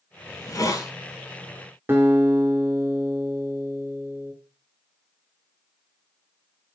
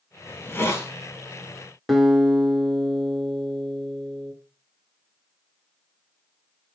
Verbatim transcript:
(no speech)